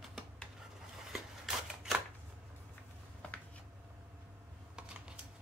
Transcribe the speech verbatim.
(no speech)